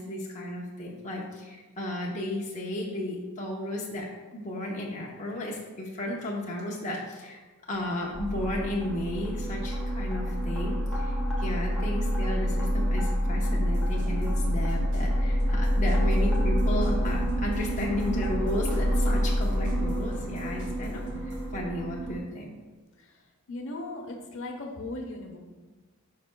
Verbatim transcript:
this kind of thing. Like uh, they say the Taurus that born in April is different from Taurus that uh, born in May, such kind of thing. Yeah, I think still the system is fascinating, and it's that that uh, that many people are understanding the rules, that such complex rules. Yeah, it's kind of funny. What do you think? You know, it's like a whole universe.